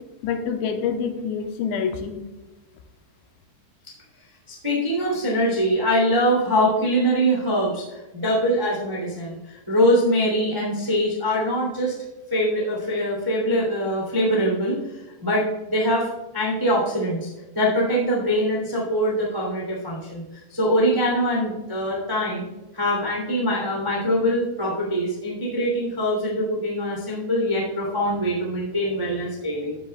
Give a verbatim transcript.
but together they create synergy. Speaking of synergy, I love how culinary herbs double as medicine. Rosemary and sage are not just favor- uh, fa- favor- uh, flavorable, but they have antioxidants that protect the brain and support the cognitive function. So, oregano and uh, thyme have antimicrobial properties, integrating herbs into cooking on a simple yet profound way to maintain wellness daily.